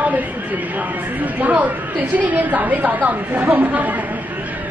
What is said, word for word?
的事情，你知道吗？然后对，去那边找没找到，你知道吗？